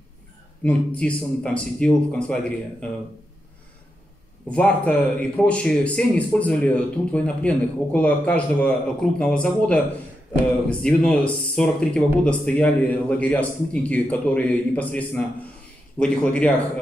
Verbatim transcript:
Ну, Тисон там сидел в концлагере, э, Варта и прочие, все они использовали труд военнопленных. Около каждого крупного завода э, с сорок третьего года стояли лагеря-спутники, которые непосредственно в этих лагерях